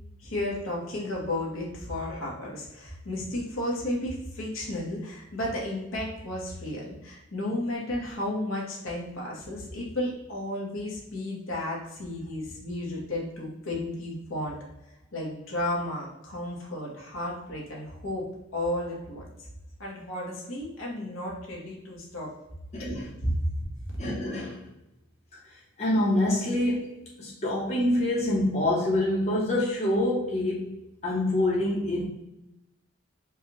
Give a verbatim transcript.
here talking about it for hours. Mystic Falls may be fictional, but the impact was real. No matter how much time passes, it will always be that series we return to when we want, like drama, comfort, heartbreak, and hope all at once. And honestly, I'm not ready to stop. And honestly, stopping feels impossible because the show keep unfolding in